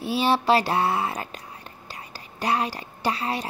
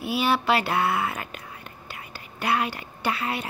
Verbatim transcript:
Yeah, I died, I died, I died, I died, I died,